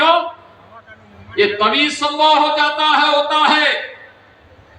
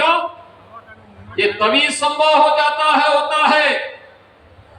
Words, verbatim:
ये तभी संभव हो जाता है होता है